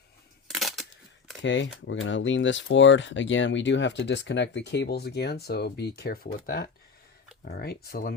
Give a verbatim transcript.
Okay, we're going to lean this forward. Again, we do have to disconnect the cables again, so be careful with that. All right, so let me